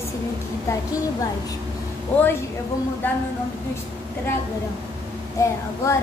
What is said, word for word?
que tá aqui embaixo. Hoje eu vou mudar meu nome do Instagram. É, agora